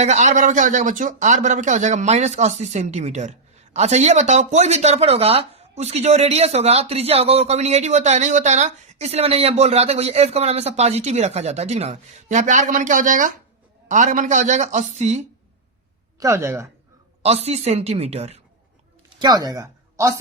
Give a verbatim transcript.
Are बराबर क्या हो जाएगा बच्चों, आर बराबर क्या हो जाएगा माइनस अस्सी सेंटीमीटर। अच्छा ये बताओ कोई भी दर्पण होगा उसकी जो रेडियस होगा त्रिज्या होगा वो कभी निगेटिव होता है नहीं होता है ना, इसलिए मैंने ये बोल रहा था भैया एफ का मान हमेशा पॉजिटिव ही रखा जाता है, ठीक ना। यहाँ पे आर का मान क्या हो जाएगा, आर का मान क्या हो जाएगा अस्सी, क्या हो जाएगा अस्सी सेंटीमीटर, क्या हो जाएगा